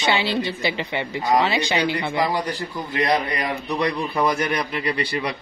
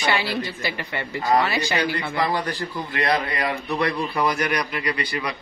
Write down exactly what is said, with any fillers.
Shining যুক্ত একটা fabric, অনেক শাইনিং হবে। বাংলাদেশে খুব রেয়ার, আর দুবাই বোরখা বাজারে আপনাকে বেশিরভাগ